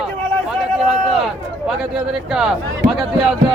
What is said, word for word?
পাকা দুই হাজার পাকা দুই হাজার একা পাকা দুই হাজার